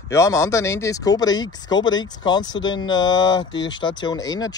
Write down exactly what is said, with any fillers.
Ja, am anderen Ende ist Cobra X. Cobra X kannst du den, äh, die Station Energy